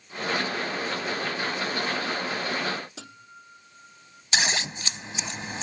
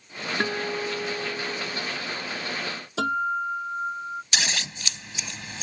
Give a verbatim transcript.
(no speech)